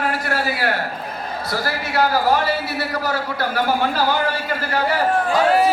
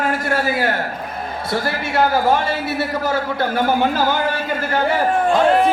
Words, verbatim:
நினைச்சிடாதீங்க. சொசைட்டிக்காக வாழ நிற்க போற கூட்டம் நம்ம மண்ணை வாழ வைக்கிறதுக்காக